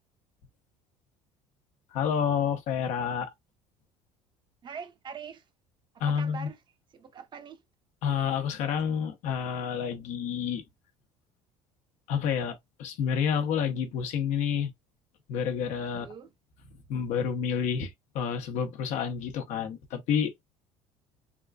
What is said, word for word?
Halo Vera. Hai Arif, apa kabar? Em, Sibuk apa nih? eh, aku sekarang eh, lagi apa ya? Sebenarnya aku lagi pusing ini gara-gara Hmm, baru milih eh, sebuah perusahaan gitu kan. Tapi